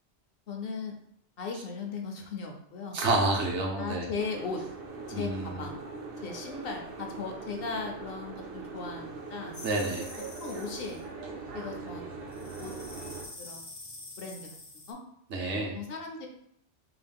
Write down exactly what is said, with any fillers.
저는 아이 관련된 건 전혀 없고요. 아 그래요? 다 네. 제 옷, 제 가방, 음. 제 신발 다 저 제가 그런 것들을 좋아하니까 네네. 보통 옷이에요. 제가 좋아하는 옷 그런 브랜드 같은 거. 보통 네. 사람들이